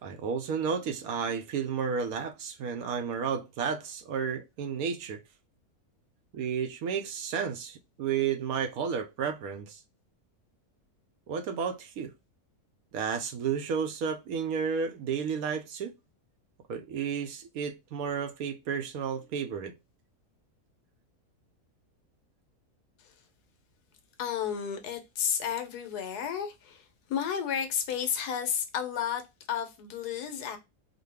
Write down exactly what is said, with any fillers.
I also notice I feel more relaxed when I'm around plants or in nature, which makes sense with my color preference. What about you? Does blue shows up in your daily life too? Or is it more of a personal favorite? Um, it's everywhere. My workspace has a lot of blues